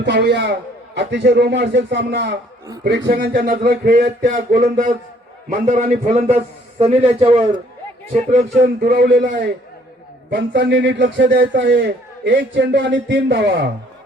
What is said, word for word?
पाहूया अतिशय रोमांचक सामना प्रेक्षकांच्या नजरा खेळत त्या गोलंदाज मंदार आणि फलंदाज सनील याच्यावर क्षेत्ररक्षण दुरावलेलं आहे. पंचांनी नीट लक्ष द्यायचं आहे. एक चेंडू आणि तीन धावा.